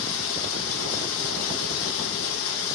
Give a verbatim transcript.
(no speech)